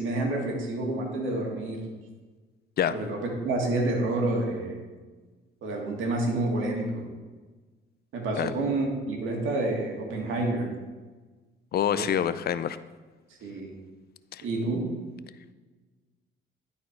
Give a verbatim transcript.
me dejan reflexivo como antes de dormir, sobre Ya. todo películas así de terror o de, o de algún tema así como polémico. Me pasó Ah. con la película esta de Oppenheimer. Oh, sí, Oppenheimer. Sí. ¿Y tú?